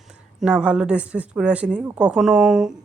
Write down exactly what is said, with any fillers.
না ভালো dress fresh পরে আসিনি, কখনও